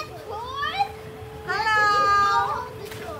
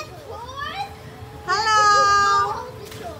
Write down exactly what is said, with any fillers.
Hello.